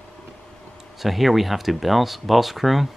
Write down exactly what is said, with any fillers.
So here we have the bell, bell screw.